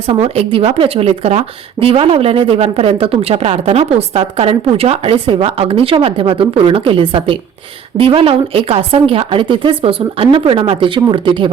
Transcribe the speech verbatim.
समोर एक दिवा प्रज्वलित करा। दिवा लावल्याने देवांपर्यंत तुमच्या प्रार्थना पोहोचतात, कारण पूजा आणि सेवा अग्नीच्या माध्यमातून पूर्ण केली जाते। दिवा लावून एक आसन घ्या आणि तिथेच बसून अन्नपूर्णा मातेची मूर्ती ठेवा।